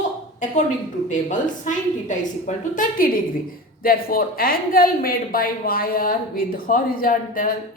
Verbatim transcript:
So, according to table, sin theta is equal to thirty degree. Therefore, angle made by wire with horizontal